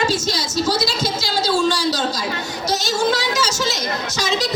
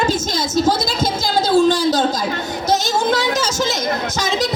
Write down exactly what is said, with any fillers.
পিছিয়ে আছি, প্রতিটা ক্ষেত্রে আমাদের উন্নয়ন দরকার। তো এই উন্নয়নটা আসলে সার্বিক